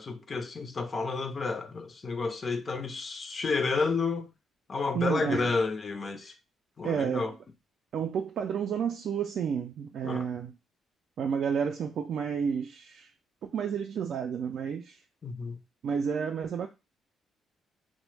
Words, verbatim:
Porque assim, você tá falando, eu falei: "Ah, esse negócio aí tá me cheirando a uma bela Não. grana ali", mas, pô, É, legal. é um pouco padrão zona sul, assim, Hã. eh, vai uma galera, assim, um pouco mais um pouco mais elitizada, né, mas Uhum. mas é mas é ba